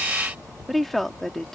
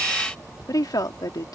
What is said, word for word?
but he felt that it